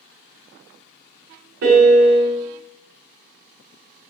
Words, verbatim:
(no speech)